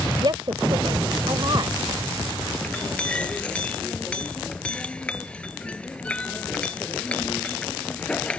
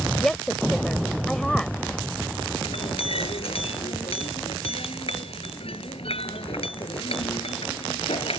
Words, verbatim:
Yes, it's bigger. I have.